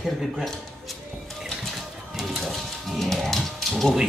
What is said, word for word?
Get a good grip. There you go. Yeah. Ooh.